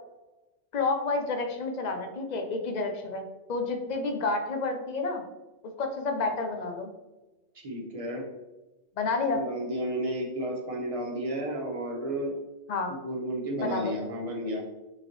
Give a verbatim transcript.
Clockwise direction में चलाना है, ठीक है, एक ही डायरेक्शन में। तो जितने भी गांठें पड़ती है ना, उसको अच्छे से बैटर बना लो। ठीक है। बना लिया? डाल दिया मैंने, एक गिलास पानी डाल दिया है और हाँ, घोल घोल के बना बना लो। लिया। हाँ, बन गया।